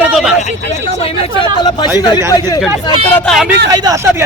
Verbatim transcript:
एका महिन्याच्या त्याला फाशी झाली पाहिजे. आम्ही कायदा हातात घ्या.